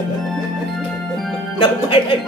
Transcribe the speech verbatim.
Đừng quay đây.